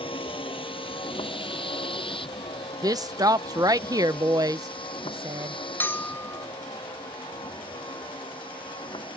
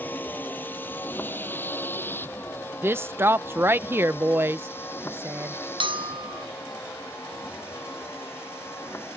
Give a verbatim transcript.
This stops right here, boys, he said.